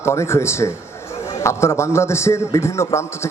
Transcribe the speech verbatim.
অনেক হয়েছে। আপনারা বাংলাদেশের বিভিন্ন প্রান্ত থেকে